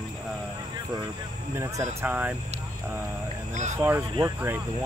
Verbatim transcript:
uh, for minutes at a time. Uh, and then as far as work rate, the